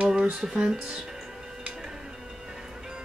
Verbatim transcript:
Warlord's Defense.